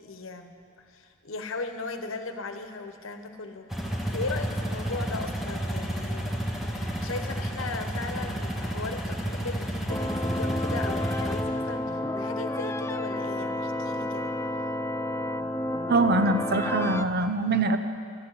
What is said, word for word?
يحاول ان هو يتغلب عليها والكلام ده كله. ايه رايك في الموضوع ده اصلا؟ شايفه ان احنا فعلا حوار التقليد ده او بحاجات زي كده ولا ايه؟ احكي لي كده. اه انا بصراحة مؤمنة